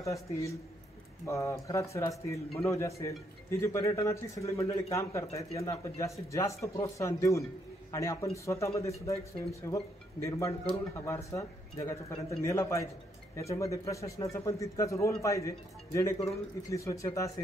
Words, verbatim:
असतील, खरात सर असतील, मनोज असेल, ही जी पर्यटनातली सगळी मंडळी काम करतायत यांना आपण जास्तीत जास्त प्रोत्साहन देऊन आणि आपण स्वतःमध्ये सुद्धा एक स्वयंसेवक निर्माण करून हा वारसा जगाच्यापर्यंत नेला पाहिजे. याच्यामध्ये प्रशासनाचा पण तितकाच रोल पाहिजे, जेणेकरून इथली स्वच्छता असेल